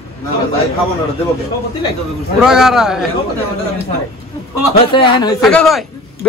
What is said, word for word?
না তাই খাবো না দেবো কে পুরো গারা হইছে হইছে